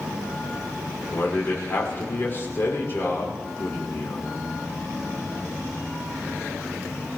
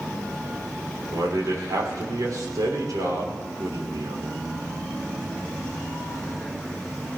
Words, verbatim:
Or did it have to be a steady job, would you be honest?